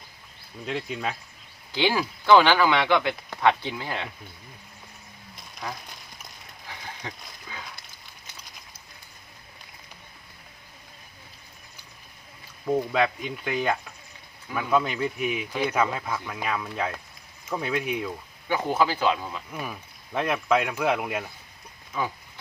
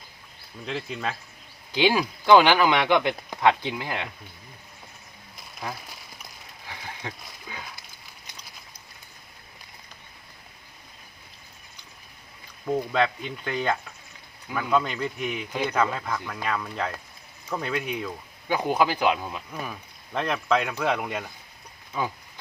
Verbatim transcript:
มันจะได้กินไหมกินก็วันนั้นเอามาก็ไปผัดกินไม่ใช่เหรอฮะปลูกแบบอินทรีย์อ่ะมันก็มีวิธีที่จะทำให้ผักมันงามมันใหญ่ก็มีวิธีอยู่ก็ครูเขาไม่สอนผมอ่ะอืมแล้วจะไปทำเพื่อโรงเรียนอ่ะอ๋อ